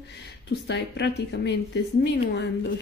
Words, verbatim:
tu stai praticamente sminuendo il